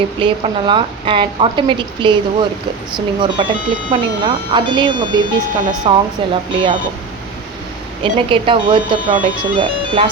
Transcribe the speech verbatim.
Play பண்ணலாம். And automatic play இதுவும் இருக்குது. ஸோ நீங்கள் ஒரு பட்டன் கிளிக் பண்ணிங்கன்னா அதுலேயே உங்கள் பேபிஸ்க்கான சாங்ஸ் எல்லாம் ப்ளே ஆகும். என்ன கேட்டால் வொர்த் த ப்ராடக்ட் சொல்லுவேன்.